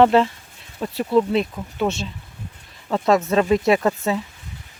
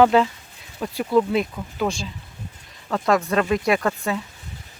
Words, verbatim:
Треба оцю клубнику теж отак зробити, як оце.